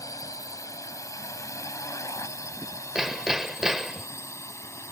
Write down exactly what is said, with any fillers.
(no speech)